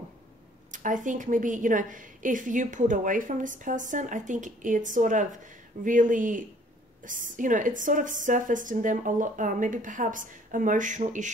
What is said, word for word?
I think maybe, you know, if you pulled away from this person, I think it's sort of really, you know, it's sort of surfaced in them a lot, uh, maybe perhaps emotional issues.